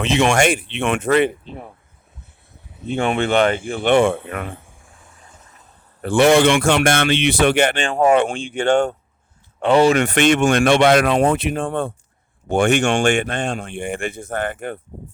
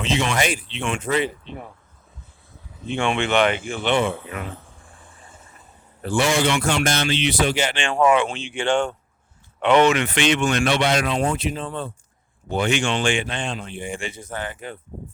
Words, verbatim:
You gonna hate it. You gonna dread it. You gonna, you gonna be like, good Lord, you know. The Lord gonna come down to you so goddamn hard when you get old, old and feeble, and nobody don't want you no more. Boy, he gonna lay it down on you. That's just how it goes.